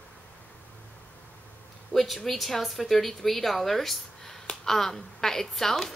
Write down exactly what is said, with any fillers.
which retails for thirty-three dollars um, by itself.